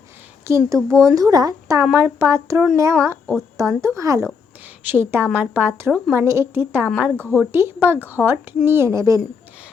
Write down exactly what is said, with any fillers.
কিন্তু বন্ধুরা, তামার পাত্র নেওয়া অত্যন্ত ভালো। সেই তামার পাত্র মানে একটি তামার ঘটি বা ঘট নিয়ে নেবেন।